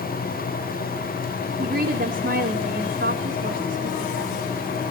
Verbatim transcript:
He greeted them smilingly and stopped his horses.